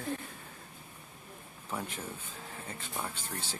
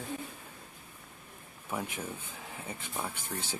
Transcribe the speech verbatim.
bunch of Xbox three sixty